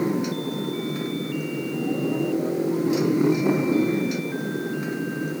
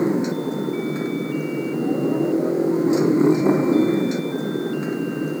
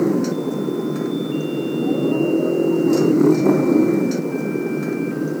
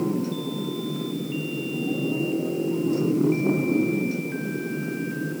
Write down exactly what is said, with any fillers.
(no speech)